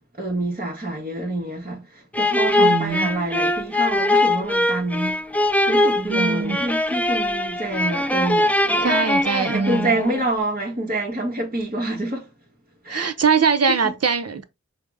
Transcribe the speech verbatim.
เออมีสาขาเยอะอะไรเงี้ยค่ะแต่พอทำไปอะหลายๆปีเข้าแล้วรู้สึกว่ามันตันรู้สึกเบื่อเหมือนที่ที่คุณแจงอะเป็นเนี่ยใช่ใช่อืแต่คุณแจงไม่มรอไงคุณแจงทำแค่ปีกว่าใช่ปะใช่ใช่แจงอ่ะแจง